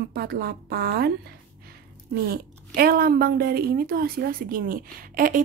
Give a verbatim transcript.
empat puluh delapan. Nih, E lambang dari ini tuh hasilnya segini. E